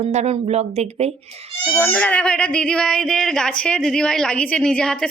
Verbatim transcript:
দারুণ ব্লগ দেখবেই। তো বন্ধুরা দেখো, এটা দিদিভাইদের গাছে, দিদিভাই লাগিয়েছে নিজে হাতে